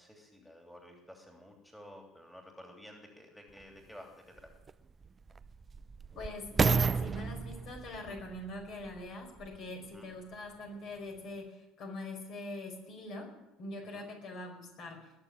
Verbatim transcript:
No sé si la debo haber visto hace mucho, pero no recuerdo bien de qué, de qué, de qué va, de qué trata. Pues si no la has visto te la recomiendo que la veas, porque si te gusta bastante de ese, como de ese estilo, yo creo que te va a gustar.